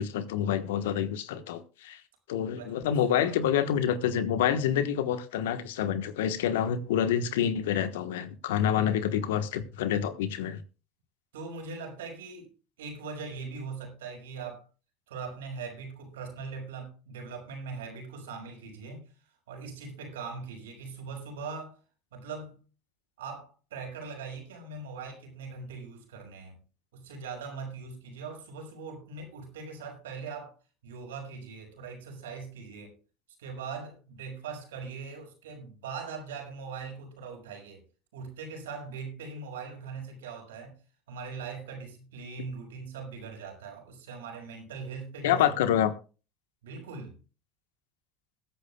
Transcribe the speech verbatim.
Use करता हूँ, mobile बहुत ज़्यादा यूज़ करता हूँ। तो मतलब मोबाइल के बगैर तो मुझे लगता है ज़ि मोबाइल ज़िंदगी का बहुत खतरनाक हिस्सा बन चुका है। इसके अलावा पूरा दिन स्क्रीन पे रहता हूँ मैं। खाना-वाना भी कभी-कभार स्किप कर लेता हूँ बीच में। तो मुझे लगता है कि एक वजह ये भी हो सकता है कि आप थोड़ा अपने हैबिट को पर्सनल डेवलप डेवलपमेंट में हैबिट को शामिल कीजिए और इस चीज़ पे काम कीजिए कि सुबह सुबह मतलब आप ट्रैकर लगाइए कि हमें मोबाइल कितने घंटे यूज़ करने हैं। उससे ज़्यादा मत यूज़ कीजिए और सुबह सुबह उठने उठते के साथ पहले आप योगा कीजिए, थोड़ा एक्सरसाइज कीजिए। उसके बाद ब्रेकफास्ट करिए, उसके बाद आप जाके मोबाइल को थोड़ा उठाइए। उठते के साथ बेड पे ही मोबाइल उठाने से क्या होता है, हमारे लाइफ का डिसिप्लिन रूटीन सब बिगड़ जाता है। उससे हमारे मेंटल हेल्थ पे भी क्या बात असर कर रहे हो पड़ता आप? है। बिल्कुल।